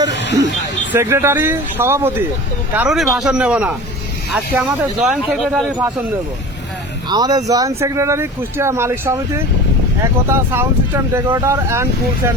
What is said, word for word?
Secretary সভাপতি কারোরই ভাষণ নেব না, আজকে আমাদের জয়েন্ট সেক্রেটারির ভাষণ নেব। আমাদের জয়েন্ট সেক্রেটারি কুষ্টিয়া মালিক সমিতি একতা sound system decorator and food